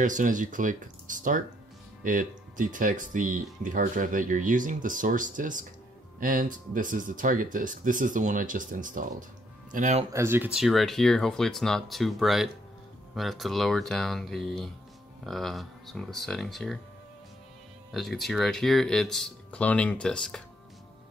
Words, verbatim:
As soon as you click start, it detects the, the hard drive that you're using, the source disk, and this is the target disk. This is the one I just installed. And now, as you can see right here, hopefully it's not too bright. I'm gonna have to lower down the uh, some of the settings here. As you can see right here, it's cloning disk.